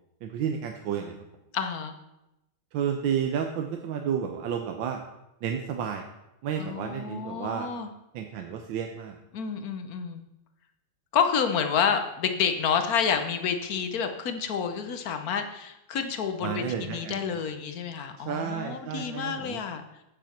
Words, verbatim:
เป็นพื้นที่ในการโชว์อย่างหนึ่งครับผม อะฮะ โชว์ดนตรี แล้วคนก็จะมาดูแบบอารมณ์แบบว่าเน้นสบาย ไม่อ๋แบบว่าได้เน้นแบบว่าอ แข่งขัน หรือว่าซีเรียสมาก อืม ๆ ๆ ก็คือเหมือนว่าเด็ก ๆ เนาะ ถ้าอยากมีเวทีที่แบบขึ้นโชว์ ก็คือสามารถขึ้นโชว์บมนเาวทีนได้เลย ถ้างี้ได้เลย อย่างงี้ใช่ไหมคะ? อ๋ใชอ ่ ๆ ดีมากๆ เลยอะ